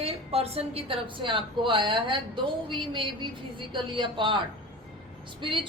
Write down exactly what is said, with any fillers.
person की तरफ से आपको आया है, दो we may be physically apart, spiritual